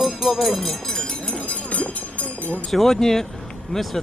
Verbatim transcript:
Сьогодні ми святкуємо